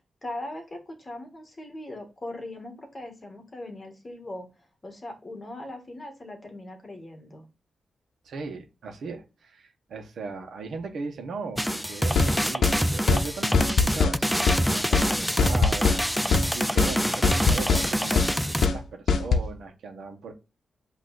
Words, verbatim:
Cada vez que escuchábamos un silbido, corríamos porque decíamos que venía el silbón. O sea, uno a la final se la termina creyendo. Sí, así es. O sea, hay gente que dice, no, porque es mentira. Yo, yo también he escuchado eso. Y que las personas que andaban por